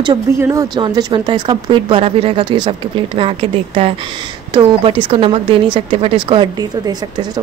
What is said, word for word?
जब भी you know nonveg बनता है इसका पेट भरा भी रहेगा तो ये सबके प्लेट में आके देखता है, तो बट इसको नमक दे नहीं सकते, बट इसको हड्डी तो दे सकते थे। तो